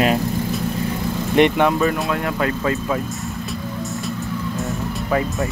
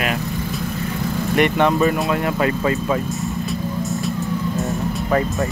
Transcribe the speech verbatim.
Ayan. Plate number nung kanya five five five. Ayan, five five.